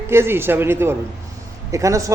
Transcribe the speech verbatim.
KG হিসাবে নিতে পারবেন। এখানে